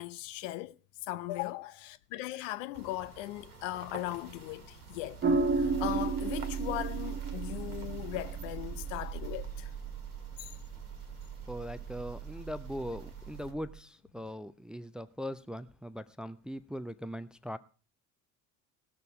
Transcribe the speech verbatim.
Shelf somewhere, but I haven't gotten uh, around to it yet. Um, which one you recommend starting with? So like uh, in the bo- in the woods uh, is the first one, uh, but some people recommend start